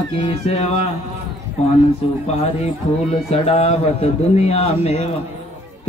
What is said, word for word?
की सेवा, पान सुपारी फूल चढ़ावत दुनिया में।